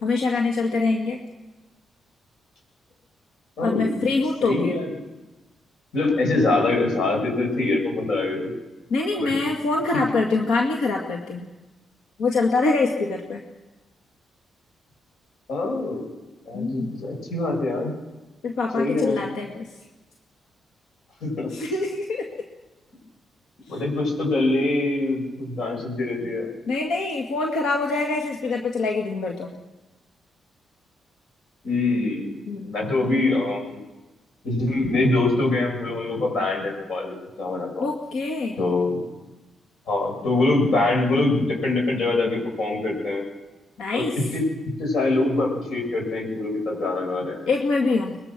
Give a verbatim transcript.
हमेशा गाने चलते रहेंगे और मैं फ्री हूँ तो भी। मतलब ऐसे ज्यादा साथ इतने थे ईयरफोन बंद लगा के नहीं नहीं मैं फोन खराब करती हूँ, कान नहीं खराब करती हूँ, वो चलता रहेगा स्पीकर पे। अच्छी बात है यार। फिर पापा के चिल्लाते हैं बस। कुछ तो कर ले, कुछ गाने सुनती रहती है। नहीं नहीं फोन खराब हो जाएगा ऐसे स्पीकर पे चलाएगी दिन भर तो। हम्म मैं तो अभी मेरे दोस्तों के वो लोग का बैंड है कॉलेज का हमारा का। ओके तो हाँ तो वो लोग बैंड वो लोग डिफरेंट डिफरेंट जगह जाके परफॉर्म करते हैं। नाइस। इतने सारे लोग अप्रिशिएट करते हैं कि वो लोग कितना गाना गा रहे हैं। एक मैं भी हूँ।